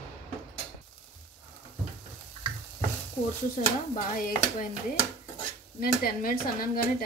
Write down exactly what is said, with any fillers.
కూర చూసారా బాగా వేగిపోయింది. నేను టెన్ మినిట్స్ అన్నాను కానీ